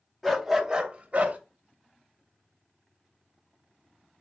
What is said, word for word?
(no speech)